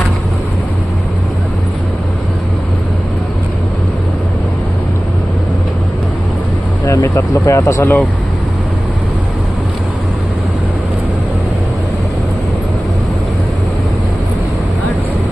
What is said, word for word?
Ayan, may tatlo pa yata sa loob.